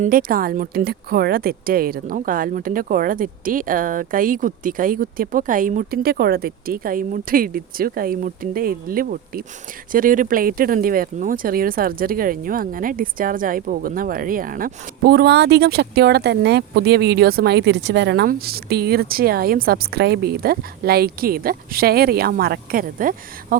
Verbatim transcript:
എൻ്റെ കാൽമുട്ടിൻ്റെ കുഴ തെറ്റായിരുന്നു. കാൽമുട്ടിൻ്റെ കുഴ തെറ്റി കൈ കുത്തി കൈ കുത്തിയപ്പോൾ കൈമുട്ടിൻ്റെ കുഴ തെറ്റി, കൈമുട്ട് ഇടിച്ചു, കൈമുട്ടിൻ്റെ എല്ല് പൊട്ടി, ചെറിയൊരു പ്ലേറ്റ് ഇടേണ്ടി വരുന്നു, ചെറിയൊരു സർജറി കഴിഞ്ഞു. അങ്ങനെ ഡിസ്ചാർജായി പോകുന്ന വഴിയാണ്. പൂർവാധികം ശക്തിയോടെ തന്നെ പുതിയ വീഡിയോസുമായി തിരിച്ചു വരണം. തീർച്ചയായും സബ്സ്ക്രൈബ് ചെയ്ത് ലൈക്ക് ചെയ്ത് ഷെയർ ചെയ്യാൻ മറക്കരുത്.